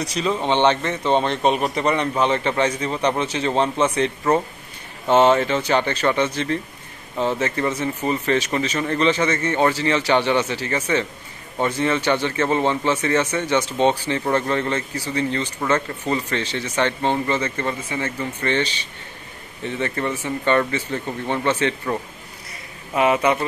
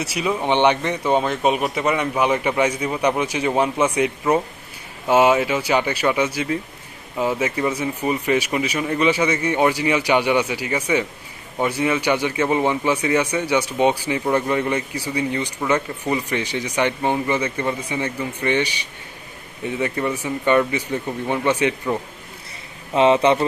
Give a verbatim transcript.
ছিল আমার লাগবে তো আমাকে কল করতে পারেন, আমি ভালো একটা প্রাইস দিব। তারপর হচ্ছে যে OnePlus এইট Pro, এটা হচ্ছে আট একশো আঠাশ জিবি, দেখতে পাচ্ছেন ফুল ফ্রেশ কন্ডিশন। এগুলোর সাথে কি অরিজিনাল চার্জার আছে, ঠিক আছে, অরিজিনাল চার্জার কেবল OnePlus এরই আছে, জাস্ট বক্স নেই প্রোডাক্টগুলো, এগুলো কিছুদিন ইউজড প্রোডাক্ট, ফুল ফ্রেশ। এই যে সাইড মাউন্টগুলো দেখতে পাচ্ছেন একদম ফ্রেশ, এই যে দেখতে পাচ্ছেন কার্ভ ডিসপ্লে খুবই, OnePlus এইট Pro। তারপর